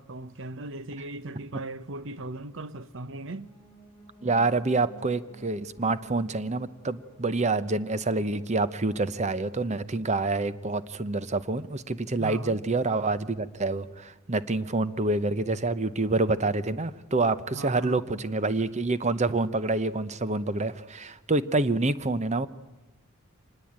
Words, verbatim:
सकता हूँ उसके अंदर, जैसे कि थर्टी फाइव फोर्टी थाउजेंड कर सकता हूँ मैं। यार अभी आपको एक स्मार्टफोन चाहिए ना, मतलब बढ़िया जन ऐसा लगे कि आप फ्यूचर से आए हो, तो नथिंग का आया है एक बहुत सुंदर सा फ़ोन, उसके पीछे लाइट हाँ जलती है और आवाज़ भी करता है वो। नथिंग फ़ोन टू ए करके, जैसे आप यूट्यूबर हो बता रहे थे ना, तो आपके से हाँ हर हाँ लोग पूछेंगे भाई ये कि ये कौन सा फ़ोन पकड़ा है, ये कौन सा फ़ोन पकड़ा है। तो इतना यूनिक फ़ोन है ना वो।